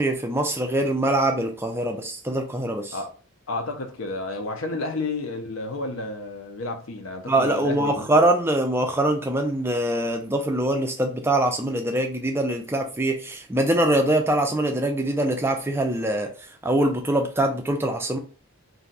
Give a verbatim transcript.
في مصر غير ملعب القاهرة بس، استاد القاهرة بس. أع- اعتقد كده، وعشان الاهلي اللي هو اللي بيلعب فيه، لا اعتقد اه ان لا، الاهلي. ومؤخرا مؤخرا كمان آه، اتضاف اللي هو الاستاد بتاع العاصمة الإدارية الجديدة اللي اتلعب فيه، المدينة الرياضية بتاع العاصمة الإدارية الجديدة اللي اتلعب فيها ال- أول بطولة بتاعت بطولة العاصمة.